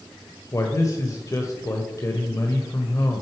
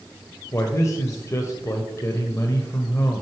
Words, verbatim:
Why, this is just like getting money from home.